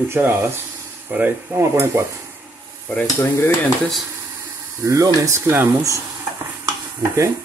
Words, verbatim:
cucharadas. Para, vamos a poner cuatro. Para estos ingredientes lo mezclamos, ¿ok?